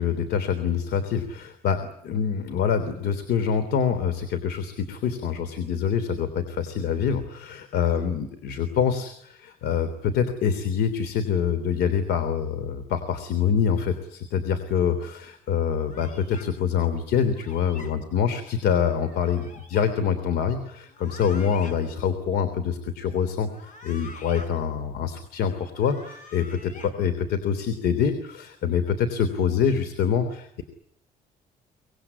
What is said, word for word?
Heu, des tâches administratives. Bah, mmh, voilà, de de ce que j'entends, heu, c'est quelque chose qui te frustre, hein, j'en suis désolé, ça doit pas être facile à vivre. Hem, je pense, heu, peut-être essayer, tu sais, de de y aller par, heu, par parcimonie, en fait. C'est-à-dire que, heu, bah, peut-être se poser un week-end, tu vois? Ou un dimanche, quitte à en parler directement avec ton mari. Comme ça, au moins, bah, il sera au courant un peu de ce que tu ressens et il pourra être un un soutien pour toi et peut-être pas et peut-être aussi t'aider, mais peut-être se poser justement et